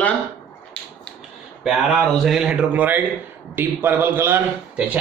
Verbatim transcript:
para रोझेनिल हायड्रोक्लोराइड, deep purple colour, त्याच्या